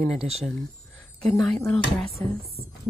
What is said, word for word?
edition. Good night, little dresses.